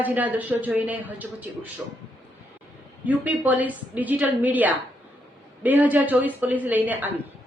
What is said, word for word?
આજના દ્રશ્યો જોઈને હચમચી ઉઠશો. યુપી પોલીસ ડિજિટલ મીડિયા બે હજાર ચોવીસ પોલીસ લઈને આવી.